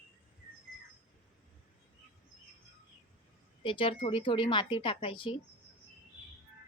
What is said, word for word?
त्याच्यावर थोडी थोडी माती टाकायची.